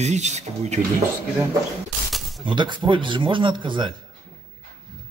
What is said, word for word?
Физически будете удалять? Физически, да. Ну так в просьбе же можно отказать?